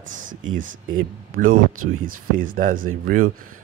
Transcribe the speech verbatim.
is a blow to his face. That's a real